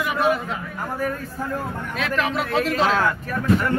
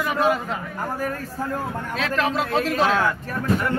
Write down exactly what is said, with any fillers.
আমাদের স্থানীয় মানে আমরা কতদিন করে চেয়ারম্যান